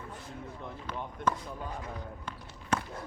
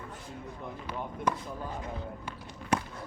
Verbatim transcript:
Antônio Lopes de Solara, velho.